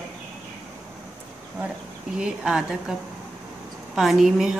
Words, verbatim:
और ये आधा कप पानी में